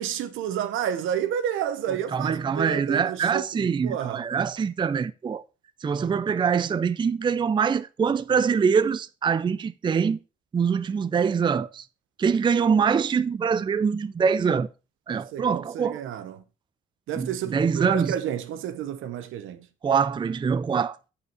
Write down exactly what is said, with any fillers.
títulos a mais, aí beleza. Aí calma aí, calma aí. Né? É assim, é assim também, pô. Se você for pegar isso também, quem ganhou mais... Quantos brasileiros a gente tem nos últimos dez anos? Quem ganhou mais título brasileiro nos últimos dez anos? Aí, ó, pronto, acabou. Vocês ganharam. Deve ter sido dez anos que a gente. Com certeza foi mais que a gente. Quatro, a gente ganhou quatro.